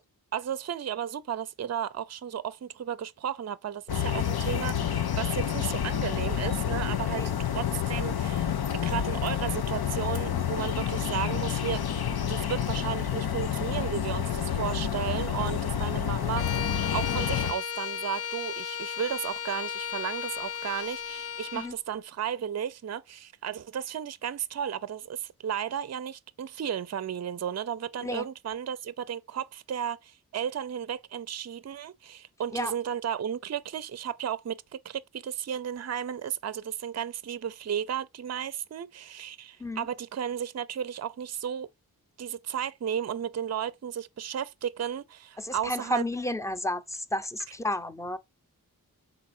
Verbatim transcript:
Also das finde ich aber super, dass ihr da auch schon so offen drüber gesprochen habt, weil das ist ja auch ein Thema, was jetzt nicht so angenehm ist, ne? Aber halt trotzdem, gerade in eurer Situation, wo man wirklich sagen muss, hier, das wird wahrscheinlich nicht funktionieren, wie wir uns das vorstellen. Und dass deine Mama auch von sich aus dann sagt, du, ich, ich will das auch gar nicht, ich verlange das auch gar nicht, ich mache Mhm. das dann freiwillig, ne? Also das finde ich ganz toll, aber das ist leider ja nicht in vielen Familien so, ne? Da wird dann Nee, irgendwann das über den Kopf der Eltern hinweg entschieden und die ja, sind dann da unglücklich. Ich habe ja auch mitgekriegt, wie das hier in den Heimen ist. Also das sind ganz liebe Pfleger, die meisten. Mhm. Aber die können sich natürlich auch nicht so diese Zeit nehmen und mit den Leuten sich beschäftigen, Es ist kein außerhalb. Familienersatz, das ist klar, ne?